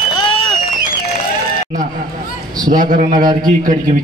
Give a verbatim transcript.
సుధాకర్ అన్న గారికి ఇక్కడికి